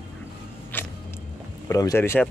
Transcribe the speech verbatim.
Udah bisa di set.